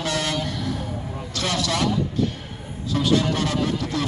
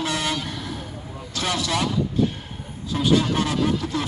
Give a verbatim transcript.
Svensson som kämpar bytte